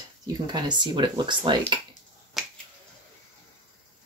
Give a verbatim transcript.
You can kind of see what it looks like.